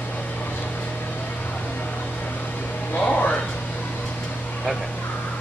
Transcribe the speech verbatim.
Lord. Okay.